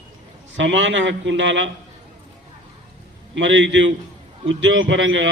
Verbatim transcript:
సమాన హక్కు ఉండాలా, మరి ఇటు ఉద్యోగపరంగా